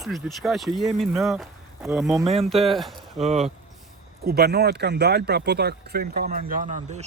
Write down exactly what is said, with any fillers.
është diçka që jemi në uh, momente uh, ku banorët kanë dalë, pra po ta kthejmë kamerën nga ana ndesh.